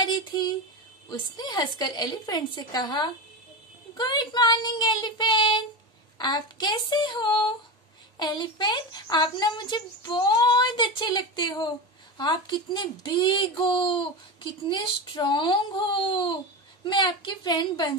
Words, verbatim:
रही थी। उसने हंसकर एलिफेंट से कहा, गुड मॉर्निंग एलिफेंट, आप कैसे हो? एलिफेंट, आप ना मुझे बहुत अच्छे लगते हो। आप कितने बिग हो, कितने स्ट्रॉन्ग हो। मैं आपकी फ्रेंड बन